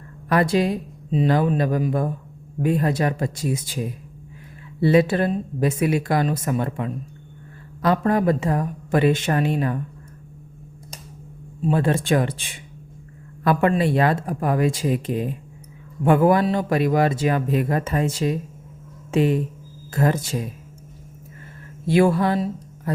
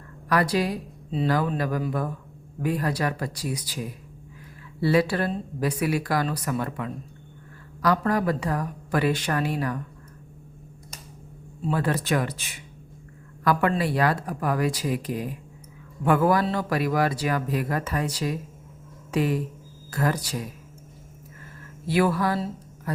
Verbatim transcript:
આજે નવ નવેમ્બર બે હજાર પચીસ છે. લેટરન બેસિલિકાનું સમર્પણ. આપણા બધા પરેશાનીના મધર ચર્ચ આપણને યાદ અપાવે છે કે ભગવાનનો પરિવાર જ્યાં ભેગા થાય છે તે ઘર છે. યોહાન